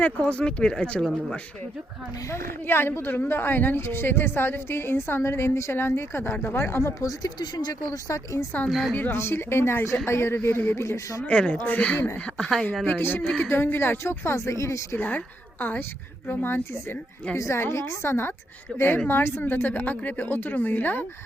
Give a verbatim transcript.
Ve kozmik bir açılımı var. Yani bu durumda aynen hiçbir şey tesadüf değil. İnsanların endişelendiği kadar da var. Ama pozitif düşünecek olursak insanlığa bir dişil enerji ayarı verilebilir. Evet. Öyle değil mi? Aynen öyle. Peki şimdiki döngüler çok fazla ilişkiler, aşk, romantizm, evet. güzellik, sanat ve evet. Mars'ın da tabii Akrep'e oturumuyla